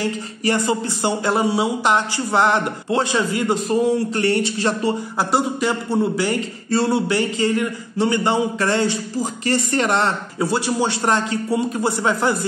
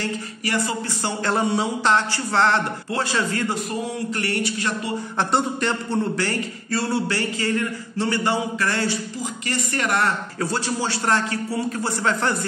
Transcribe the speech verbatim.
e essa opção ela não está ativada. Poxa vida, eu sou um cliente que já estou há tanto tempo com o Nubank e o Nubank ele não me dá um crédito. Por que será? Eu vou te mostrar aqui como que você vai fazer.